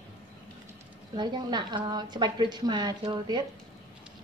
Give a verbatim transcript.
lấy dân đặt uh, cho bạch rich mà cho tiếp